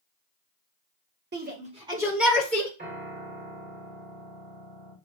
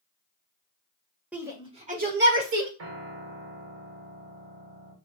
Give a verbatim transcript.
Leaving, and you'll never see me.